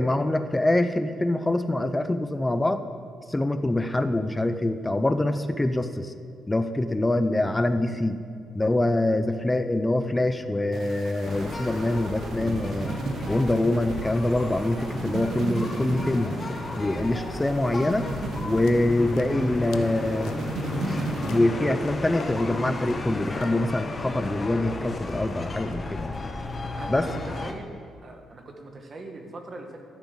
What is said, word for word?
معاهم لك في اخر الفيلم خالص، مع في اخر جزء مع بعض، بس اللي هم يكونوا بيحاربوا ومش عارف ايه وبتاع. وبرضه نفس فكره جاستس، اللي هو فكره اللي هو عالم دي سي، اللي هو ذا فلا اللي هو فلاش و... وسوبرمان وباتمان ووندر وومن، الكلام ده برضه عاملين فكره اللي هو كل كل فيلم لشخصيه معينه، وباقي وفي افلام ثانيه بتبقى مجمعه الفريق كله بيحبوا مثلا خطر بيواجه كوكب الارض او حاجه زي كده. بس